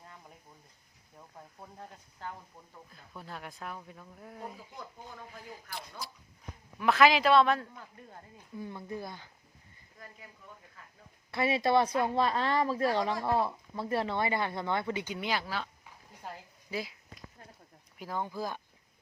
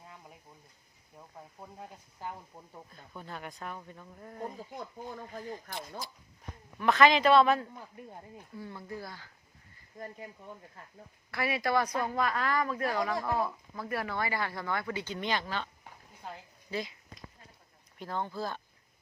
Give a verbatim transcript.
งามอะไรคนเลยเดี๋ยวไปฝนถ้ากระเซ้าฝนตกฝนหากระเซ้าพี่น้องเอ้ยฝนกระโพดโพน้องพายุเข่าเนาะมาใครในแต่ว่ามันมักเดือได้นี่อืมมักเดือเพื่อนเข้มข้นกับขัดเนาะใครในแต่ว่าสวงว่าอ้ามักเดือกำลังอ้อมักเดือน้อยได้หันสาวน้อยพอดีกินเมี่ยงเนาะเด้พี่น้องเพื่อ